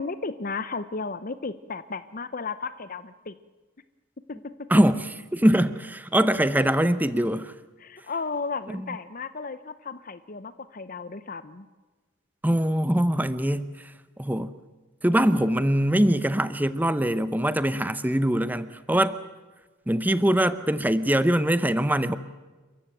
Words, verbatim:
ไม่ติดนะไข่เจียวอ่ะไม่ติดแต่แปลกมากเวลาทอดไข่ดาวมันติด เอ้าเอ้าแต่ไข่ไข่ดาวก็ยังติดอยู่เออแบบมันแปลกมากก็เลยชอบทำไข่เจียวมากกว่าไข่ดาวด้วยซ้อ๋ออย่างงี้โอ้โหคือบ้านผมมันไม่มีกระทะเชฟรอนเลยเดี๋ยวผมว่าจะไปหาซื้อดูแล้วกันเพราะว่าเหมือนพี่พูดว่าเป็นไข่เจียวที่มันไม่ใส่น้ำมันเนี่ย